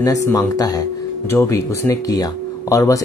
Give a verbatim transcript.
नस मांगता है जो भी उसने किया और बस